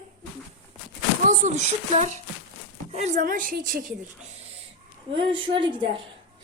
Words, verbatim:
Falsolu şutlar her zaman şey çekilir. Böyle şöyle gider.